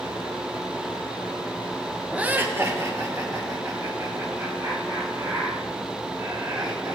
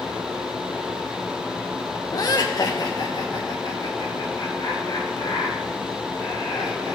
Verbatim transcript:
(no speech)